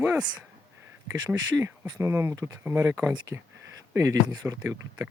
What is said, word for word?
Лес, кишмиші, в основному тут американські, ну і різні сорти тут так